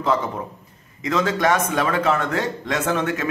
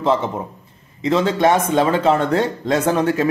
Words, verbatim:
பார்க்க போறோம். இது வந்து கிளாஸ் eleven க்கானது லெசன் வந்து